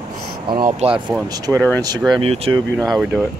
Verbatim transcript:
on all platforms, Twitter, Instagram, YouTube. You know how we do it.